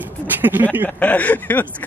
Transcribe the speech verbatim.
It was